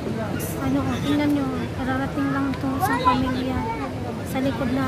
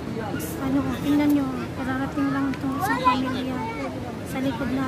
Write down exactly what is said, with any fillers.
Ano, tingnan nyo, kararating lang itong isang pamilya sa likod na